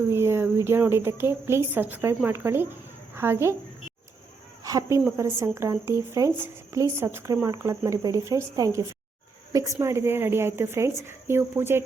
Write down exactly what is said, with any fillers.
Video ನೋಡಿದ್ದಕ್ಕೆ please subscribe ಮಾಡ್ಕೊಳ್ಳಿ. ಹಾಗೆ happy Makar Sankranti friends. Please subscribe ಮಾಡ್ಕೊಳ್ಳೋದು ಮರಿಬೇಡಿ ಫ್ರೆಂಡ್ಸ್. Thank you. ಮಿಕ್ಸ್ ಮಾಡಿದರೆ ರೆಡಿ ಆಯಿತು ಫ್ರೆಂಡ್ಸ್. ನೀವು ಪೂಜೆ